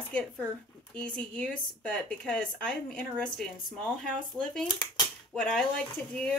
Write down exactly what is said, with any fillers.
basket for easy use, but because I'm interested in small house living, what I like to do